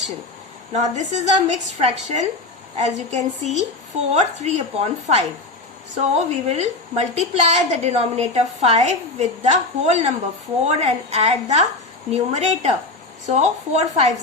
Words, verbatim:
Now this is a mixed fraction. As you can see, four, three upon five. So we will multiply the denominator five with the whole number four and add the numerator. So four fives